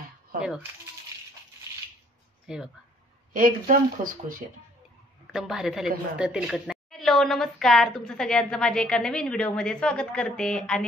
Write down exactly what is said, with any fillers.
हे बघ, हे बघ एकदम खुसखुशीत, एकदम भारी झाले, मस्त तेलकट नाही. हॅलो नमस्कार, तुमचं सगळ्यांचं माझ्या एका नवीन व्हिडिओ मध्ये स्वागत करते. आणि